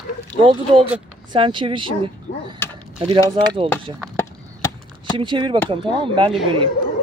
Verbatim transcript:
Doldu doldu. Sen çevir şimdi. Ha, biraz daha dolduracağım. Şimdi çevir bakalım, tamam mı? Ben de göreyim.